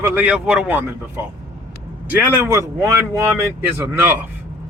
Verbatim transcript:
lived with a woman before. Dealing with one woman is enough.